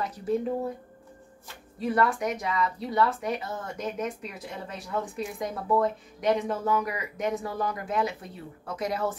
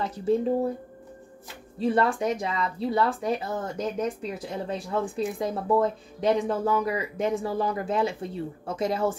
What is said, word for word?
like you've been doing. You lost that job. You lost that uh that that spiritual elevation. Holy Spirit say, my boy, that is no longer that is no longer valid for you. Okay, that whole